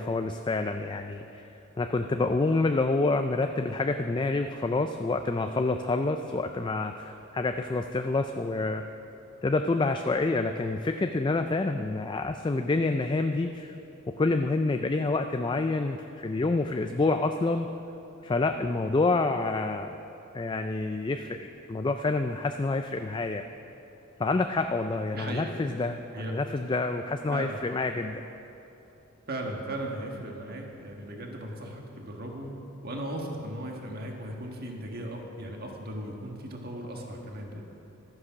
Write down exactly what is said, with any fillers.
خالص فعلًا يعني، أنا كنت باقوم اللي هو مرتّب الحاجة في دماغي وخلاص، ووقت ما هاخلّص هاخلّص، وقت ما حاجة تخلص تخلص، وتقدر تقول بعشوائية، لكن فكرة إن أنا فعلًا أقسّم الدنيا المهام دي، وكل مهمة يبقى ليها وقت معيّن في اليوم وفي الأسبوع أصلًا، فلأ الموضوع يعني يفرق، الموضوع فعلًا حاسس إن هو هيفرق معايا، فعندك حق والله أنا حقيقي، هانفّذ ده، يعني هي هانفّذ ده وحاسس إن هو فعلًا، هيفرق معايا جدًا. فعلًا، فعلًا هيفرق معاك، يعني بجد بانصحك تجرّبه، وأنا واثق إن هو هيفرق معاك وهيكون في إنتاجية أك يعني أفضل ويكون في تطوّر أسرع كمان.